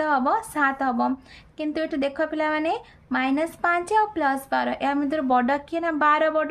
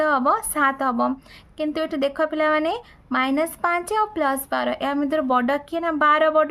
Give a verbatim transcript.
हम सात हम किंतु ये देख पिला माने माइनस पाँच और प्लस बार या मध्य बड़ किए ना बार बड़